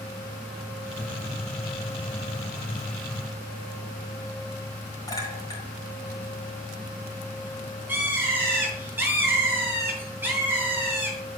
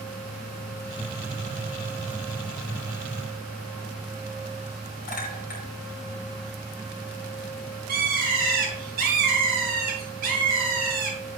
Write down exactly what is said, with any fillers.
(no speech)